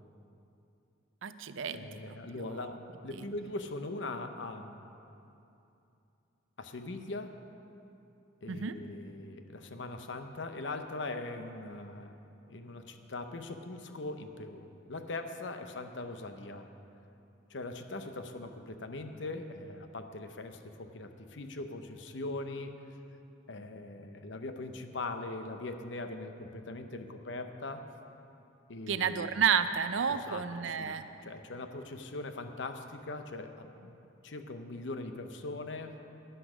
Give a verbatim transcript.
Accidenti proprio, Allora, le quindi prime due sono una a a Seviglia, Mh-mh. ehm, la Semana Santa, e l'altra è in in una città, penso Cuzco in Perù. La terza è Santa Rosalía. Cioè la città si trasforma completamente, ehm, a parte le feste, fuochi d'artificio, processioni, ehm, la via principale, la via Etnea viene completamente ricoperta, Viene ehm adornata, no, con esatto, sì. Cioè c'è una processione fantastica, c'è a circa un milione di persone